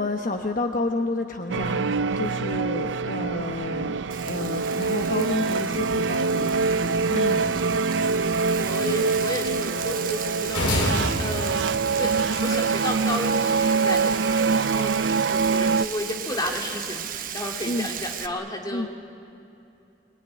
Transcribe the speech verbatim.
呃，小学到高中都在长沙，就是呃呃，然后高中才是自己在。我也我也是，就是小学到呃，对，我小学到高中在的，然后经过一些复杂的事情，然后可以讲讲，然后他就。